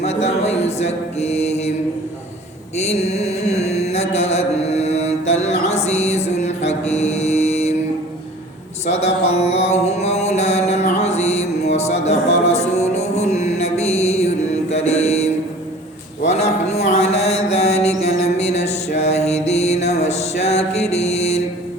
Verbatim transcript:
ويزكيهم إنك أنت العزيز الحكيم صدق الله مولانا العظيم وصدق رسوله النبي الكريم ونحن على ذلك لمن الشاهدين والشاكرين